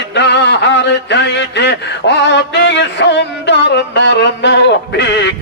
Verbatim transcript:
তাহার চাইতে অধিক সুন্দর নর নবী